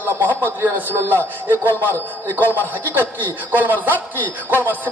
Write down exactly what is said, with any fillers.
মোহাম্মদ রাসূলুল্লাহ এই কলমার এই কলমার হাকিকত কি, কলমার জাত কি, কলমার